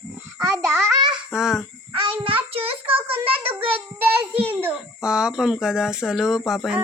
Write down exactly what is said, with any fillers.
అదా ఆయన చూసుకోకుండా గుద్దేసిండు పాపం కదా అసలు పాపం